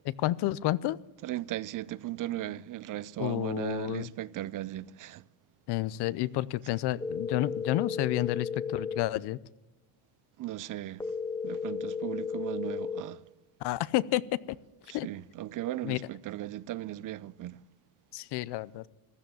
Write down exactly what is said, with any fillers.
¿Eh, ¿Cuántos? ¿Cuántos? Treinta y siete punto nueve. El resto aman al Uy, inspector Gadget. en serio. ¿Y por qué piensa? Yo no, yo no sé bien del inspector Gadget. No sé, de pronto es público más nuevo. Ah, Ah, sí. Aunque bueno, el mira, inspector Gadget también es viejo, pero... sí, la verdad.